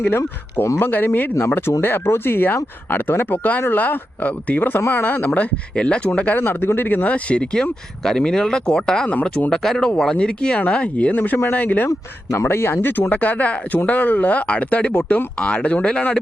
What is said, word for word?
എങ്കിലും കൊമ്പൻ കരിമീൻ നമ്മുടെ ചൂണ്ടയെ അപ്രോച്ച് ചെയ്യാം. അടുത്തവനെ പൊക്കാനുള്ള തീവ്ര ശ്രമമാണ് നമ്മുടെ എല്ലാ ചൂണ്ടക്കാരും നടത്തിക്കൊണ്ടിരിക്കുന്നത്. ശരിക്കും കരിമീനുകളുടെ കോട്ട നമ്മുടെ ചൂണ്ടക്കാരുടെ വളഞ്ഞിരിക്കുകയാണ്. ഏത് നിമിഷം വേണമെങ്കിലും നമ്മുടെ ഈ അഞ്ച് ചൂണ്ടക്കാരുടെ ചൂണ്ടകളിൽ അടുത്ത അടി പൊട്ടും. ആരുടെ ചൂണ്ടയിലാണ് അടി